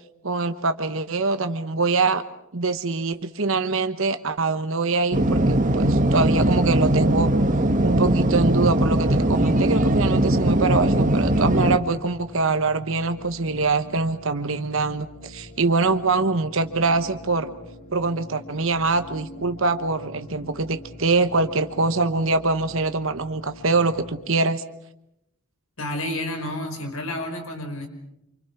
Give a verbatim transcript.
con el papeleo, también voy a decidir finalmente a dónde voy a ir porque pues todavía como que lo tengo un poquito en duda por lo que te comenté. Creo que finalmente sí me voy para Washington, pero de todas maneras voy como que a evaluar bien las posibilidades que nos están brindando. Y bueno, Juanjo, muchas gracias por, por contestar mi llamada, tu disculpa por el tiempo que te quité, cualquier cosa, algún día podemos ir a tomarnos un café o lo que tú quieras. Dale, llena, no, siempre a la orden cuando lo necesites.